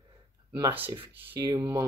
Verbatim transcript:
massive, humongous